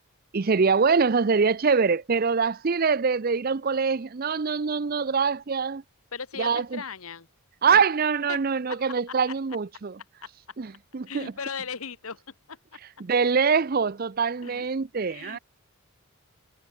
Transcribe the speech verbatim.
Y sería bueno, o sea, sería chévere, pero de así de, de, de ir a un colegio, no, no, no, no, gracias. Pero si ya te Gracias. extrañan. Ay, no, no, no, no, que me extrañen mucho. Pero de lejito. De lejos, totalmente. Ay,